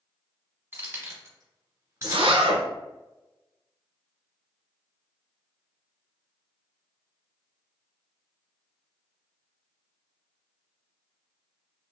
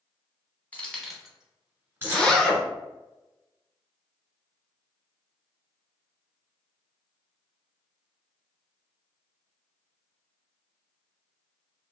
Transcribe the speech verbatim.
(no speech)